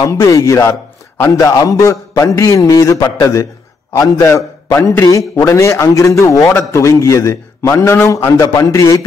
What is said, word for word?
அம்பு எய்கிறார். அந்த அம்பு பன்றியின் மீது பட்டது. அந்த பன்றி உடனே அங்கிருந்து ஓடத் துவங்கியது. மன்னனும் அந்த பன்றியை